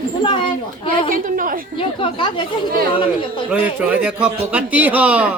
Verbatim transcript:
Tulee, ja sen tunnu, joko katsotaan, että on jo toinen. Roja soita, koppo kattiho.